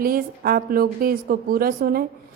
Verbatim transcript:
Please आप लोग भी इसको पूरा सुने।